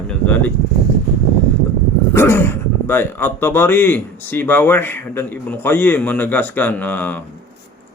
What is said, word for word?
min zalik. Baik, At-Tabari, Sibawih dan Ibnu Qayyim menegaskan uh,